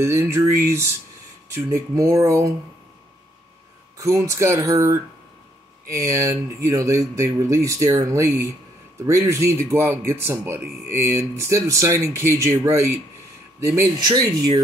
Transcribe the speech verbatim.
Injuries to Nick Morrow. Kuntz got hurt, and, you know, they, they released Aaron Lee. The Raiders need to go out and get somebody. And instead of signing K J Wright, they made a trade here.